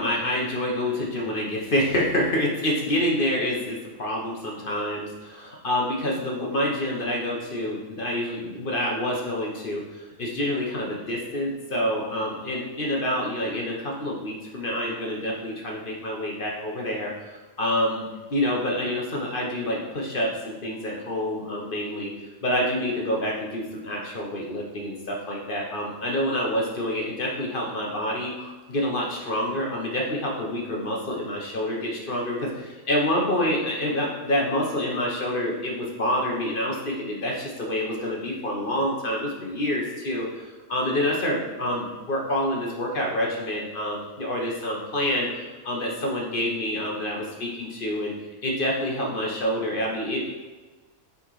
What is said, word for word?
I, I enjoy going to the gym when I get there. it's, it's getting there is, is the problem sometimes. Um, because the my gym that I go to, that I usually, what I was going to, is generally kind of a distance. So um, in in about, you know, like in a couple of weeks from now, I'm going to definitely try to make my way back over there. Um, you know, but uh, you know, some I do like push-ups and things at home um, mainly. But I do need to go back and do some actual weightlifting and stuff like that. Um, I know when I was doing it, it definitely helped my body get a lot stronger. Um, it definitely helped the weaker muscle in my shoulder get stronger, because at one point uh, that, that muscle in my shoulder, it was bothering me, and I was thinking that that's just the way it was going to be for a long time. It was for years too. Um, and then I started um, work, following this workout regimen um, or this um, plan um, that someone gave me um, that I was speaking to, and it definitely helped my shoulder. I mean, it